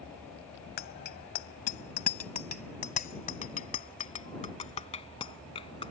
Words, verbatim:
(no speech)